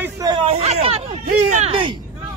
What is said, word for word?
He said I hit him. He hit me.